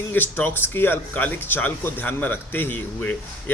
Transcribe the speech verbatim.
stocks की अल्पकालिक चाल को ध्यान में रखते ही हुए